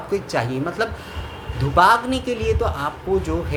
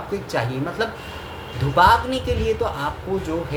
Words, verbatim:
quick चाहिए, मतलब धुपाग्नि के लिए तो आपको जो है